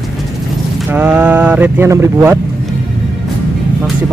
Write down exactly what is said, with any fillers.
uh, rate nya enam ribu watt, maksimal